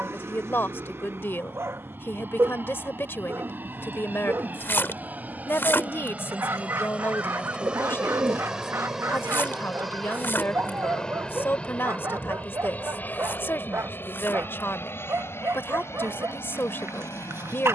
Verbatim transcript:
that he had lost a good deal. He had become dishabituated to the American tone. Never indeed, since he had grown old enough to appreciate it, had he encountered a young American girl of so pronounced a type as this. Certainly she was very charming, but how deucedly sociable,